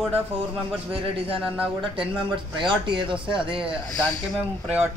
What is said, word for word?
కూడా four members వేరే design అన్నా కూడా టెన్ మెంబర్స్ ప్రయారిటీ ఏది వస్తే అదే దానికే మేము ప్రయారిటీ